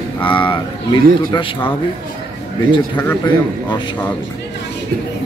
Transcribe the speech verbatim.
আর মৃত্যুটা স্বাভাবিক, বেঁচে থাকাটাই অস্বাভাবিক।